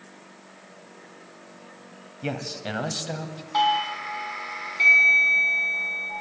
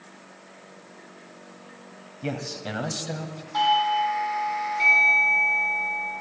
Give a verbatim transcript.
Yes, and I stopped